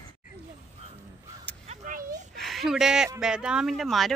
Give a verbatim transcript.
ഇവിടെ ബദാമിൻ്റെ മരം